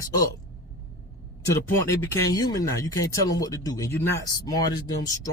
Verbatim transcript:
up to the point they became human now. You can't tell them what to do, and you're not smart as them, strong.